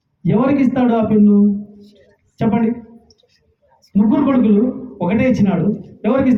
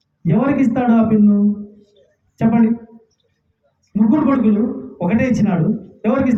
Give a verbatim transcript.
ఎవరికి ఇస్తాడు ఆ పెన్ను చెప్పండి? ముగ్గురు కొడుకులు ఒకటే ఇచ్చినాడు, ఎవరికి